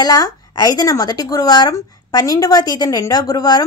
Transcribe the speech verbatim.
నెల ఐదున మొదటి గురువారం, పన్నెండవ తేదీన రెండవ గురువారం,